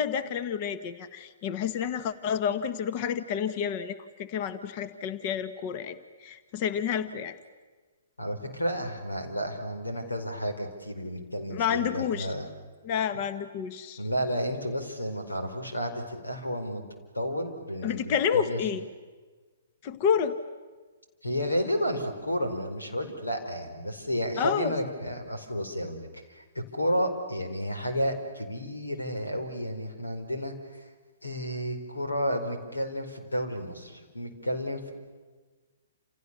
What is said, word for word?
ده كلام الولاد يعني يعني بحس ان احنا خلاص بقى ممكن نسيب لكم حاجه تتكلموا فيها بما انكم كده كده ما عندكوش حاجه تتكلموا فيها غير الكوره يعني، فسايبينها لكم يعني. على فكرة احنا لا احنا عندنا كذا حاجة كتير بنتكلم ما فيها عندكوش. كذا. لا ما عندكوش. لا لا انتوا بس ما تعرفوش قعدة القهوة لما بتطول بن- بتتكلموا في بنتكلم. ايه؟ في الكوره. هي غالبا في الكورة، أنا مش هقول لك لا يعني، بس يعني اه. خلينا يعني اصل بص اقول لك. الكورة يعني هي حاجة كبيرة قوي، يعني احنا عندنا إيه كورة، بنتكلم في الدوري المصري، بنتكلم